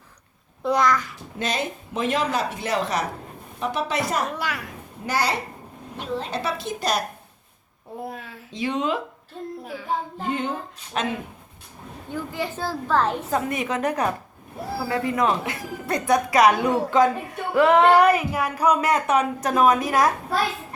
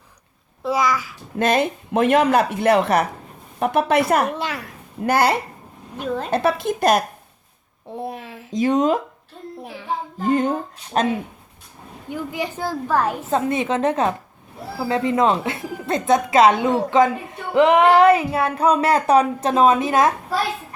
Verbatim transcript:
Nej, måยอมหลับอีกแล้วค่ะป๊าป๊าไปซะไหนไอ้ป๊าขี้แตกยูยูอันยูเปียเสื้อใบสำนีก่อนเด้อครับพ่อแม่พี่น้องไปจัดการลูกก่อนเอ้ยงานเข้าแม่ตอนจะนอนนี่นะ